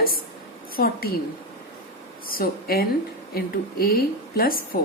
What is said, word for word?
fourteen. So n into a plus four.